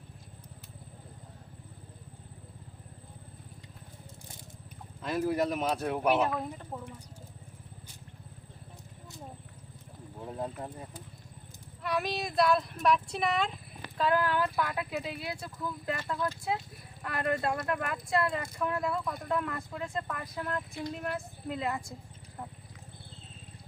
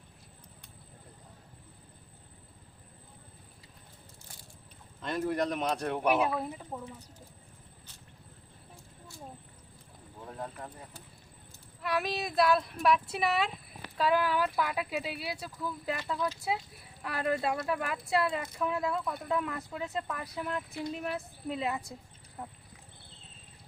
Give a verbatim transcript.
আইনা দিকে জালতে মাছ হয় ও বাবা ওই একটা বড় মাছ এটা বড় জাল টানতে এখন আমি জাল বাচ্ছি না আর কারণ আমার পাটা কেটে গিয়েছে খুব ব্যথা হচ্ছে আর ওই দাদাটা বাচ্চা আর এক খাওয়ানে দেখো কতটা মাছ পড়েছে পার্শে মাছ চিংড়ি মাছ মিলে আছে সব